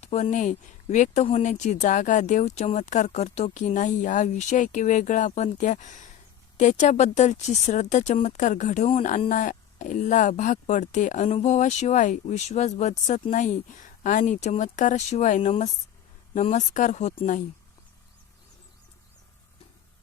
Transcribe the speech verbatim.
पणे व्यक्त होण्याची जागा देव चमत्कार करतो की नाही हा विषय की वेगळा, पण त्या त्याच्याबद्दलची श्रद्धा चमत्कार घडवून आणायला भाग पडते. अनुभवाशिवाय विश्वास बसत नाही आणि चमत्काराशिवाय नमस् नमस्कार होत नाही.